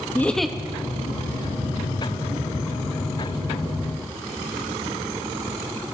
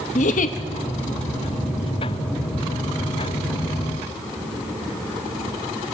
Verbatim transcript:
(no speech)